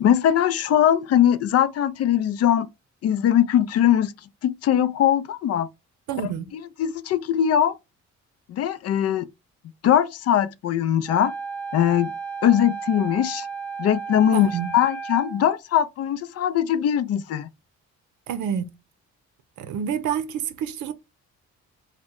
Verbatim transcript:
Mesela şu an hani zaten televizyon izleme kültürümüz gittikçe yok oldu ama e, Doğru. bir dizi çekiliyor ve e, dört saat boyunca e, özetiymiş, Hı reklamıymış hı. derken dört saat boyunca sadece bir dizi. Evet. Ve belki sıkıştırıp